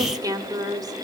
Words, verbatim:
scamperers.